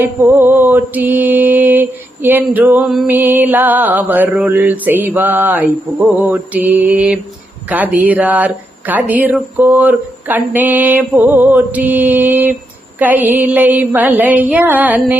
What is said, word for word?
போற்றி என்றும் மீளாவருள் செய்வாய் போற்றி கதிரார் கதிர்கோர் கண்ணே போற்றி கைலை மலையானே